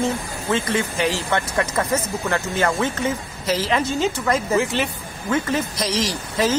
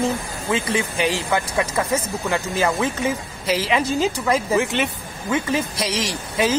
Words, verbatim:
Wycliffe Hey, but katika Facebook unatumia Wycliffe Hey, and you need to write the Wycliffe Wycliffe Hey Hey.